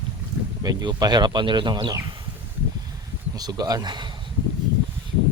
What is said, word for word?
medyo pahirapan nila ng ano, ng sugaan.